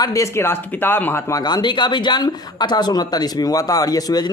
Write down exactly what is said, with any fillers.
देश के राष्ट्रपिता महात्मा गांधी का भी जन्म अठारह सौ उनहत्तर ईस्वी में हुआ था और ये सुएज